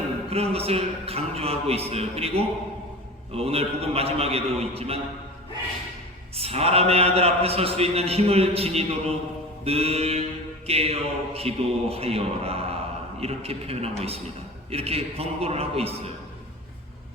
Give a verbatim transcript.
그런 것을 강조하고 있어요. 그리고 오늘 복음 마지막에도 있지만 사람의 아들 앞에 설 수 있는 힘을 지니도록 늘 깨어 기도하여라, 이렇게 표현하고 있습니다. 이렇게 권고를 하고 있어요.